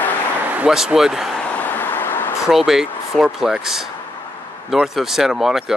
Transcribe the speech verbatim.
Westwood Probate Fourplex north of Santa Monica.